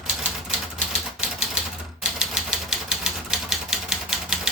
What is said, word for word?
(no speech)